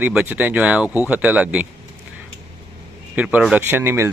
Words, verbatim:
बचतें जो हैं वो खूब खतरे लग गई, फिर प्रोडक्शन नहीं मिलती।